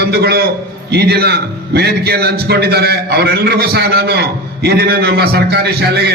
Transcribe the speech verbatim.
ಬಂಧುಗಳು ಈ ದಿನ ವೇದಿಕೆಯನ್ನು ಹಂಚಿಕೊಂಡಿದ್ದಾರೆ. ಅವರೆಲ್ಲರಿಗೂ ಸಹ ನಾನು ಈ ದಿನ ನಮ್ಮ ಸರ್ಕಾರಿ ಶಾಲೆಗೆ